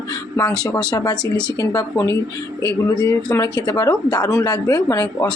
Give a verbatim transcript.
মাংস কষা বা চিলি চিকেন বা পনির এগুলো দিয়ে তোমরা খেতে পারো, দারুণ লাগবে, মানে